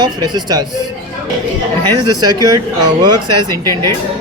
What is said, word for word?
of resistors. Hence the circuit uh, works as intended.